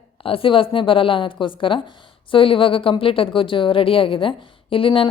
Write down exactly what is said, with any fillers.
ಹಸಿ ವಾಸನೆ ಬರಲ್ಲ ಅನ್ನೋದಕ್ಕೋಸ್ಕರ. ಸೊ ಇಲ್ಲಿ ಇವಾಗ ಕಂಪ್ಲೀಟ್ ಅದು ಗೊಜ್ಜು ರೆಡಿಯಾಗಿದೆ. ಇಲ್ಲಿ ನಾನು